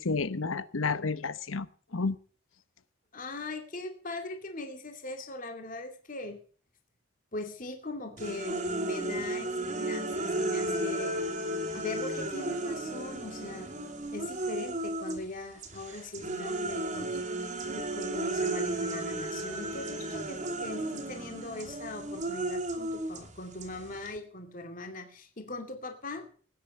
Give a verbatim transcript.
la, la relación, ¿no? Ay, qué padre que me dices eso. La verdad es que, pues sí, como que me da esperanza, sí me hace ver lo que tienes razón. O sea, es diferente cuando ya ahora sí están lejos, cómo se va a vivir la relación. Qué gusto que, que estés teniendo esa oportunidad con tu, pa- con tu mamá y con tu hermana y con tu papá.